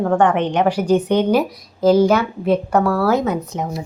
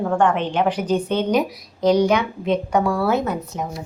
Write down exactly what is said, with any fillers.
എന്നുള്ളത് അറിയില്ല. പക്ഷെ ജിസേലിന് എല്ലാം വ്യക്തമായി മനസ്സിലാവുന്നുണ്ട്.